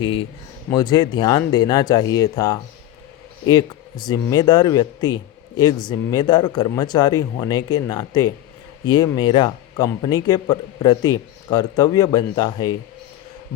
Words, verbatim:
थी, मुझे ध्यान देना चाहिए था। एक जिम्मेदार व्यक्ति, एक जिम्मेदार कर्मचारी होने के नाते ये मेरा कंपनी के प्रति कर्तव्य बनता है।